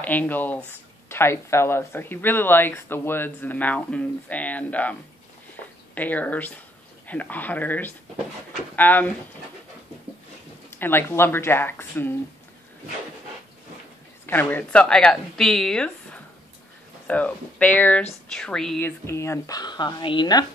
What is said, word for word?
Angles type fella. So he really likes the woods and the mountains and um, bears and otters. Um, and like lumberjacks, and it's kind of weird. So I got these. So bears, trees, and pine.